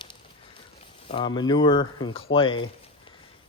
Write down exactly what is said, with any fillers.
uh, manure and clay